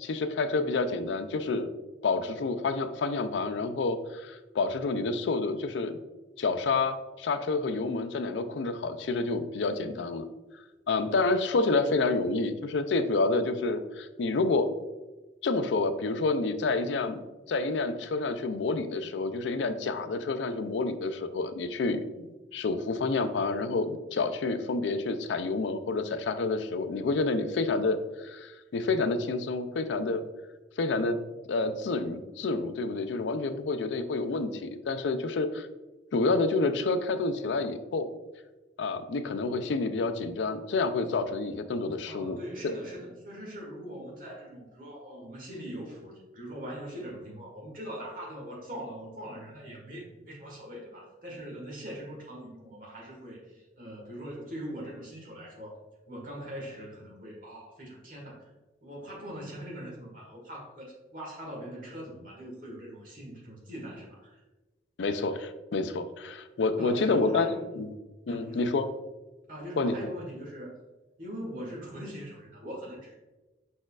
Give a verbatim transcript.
其实开车比较简单，就是保持住方向方向盘，然后保持住你的速度，就是脚刹、刹车和油门这两个控制好，其实就比较简单了。嗯，当然说起来非常容易，就是最主要的就是你如果这么说吧，比如说你在一辆在一辆车上去模拟的时候，就是一辆假的车上去模拟的时候，你去手扶方向盘，然后脚去分别去踩油门或者踩刹车的时候，你会觉得你非常的你非常的轻松，非常的非常的呃自如自如，对不对？就是完全不会觉得会有问题。但是就是主要的就是车开动起来以后啊、你可能会心里比较紧张，这样会造成一些动作的失嗯，误。对，是的，是的，确实是。如果我们在这种，比如说，呃，我们心里有谱，比如说玩游戏这种情况，我们知道哪怕对吧，我撞了，我撞了人，那也没没什么所谓，对吧？但是可能现实中场景中，我们还是会，呃，比如说对于我这种新手来说，我刚开始可能会啊，非常天呐，我怕撞到前面这个人怎么办？我怕呃刮擦到别人的车怎么办？就会有这种心理这种忌惮，是吧？没错，没错。我我呃，记但是我还有，得我当嗯嗯，嗯，你说。你说啊，就是我还有一或你说。个问题，就是因为我是纯新手，真的，我可能只